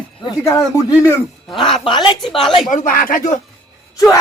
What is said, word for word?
એકી ગાળા હું નહીં મેલું હા બાલે છે બાલે મારું આખા જો શું